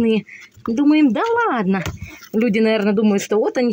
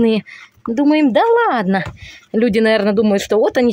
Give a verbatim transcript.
Думаем, да ладно. Люди, наверное, думают, что вот они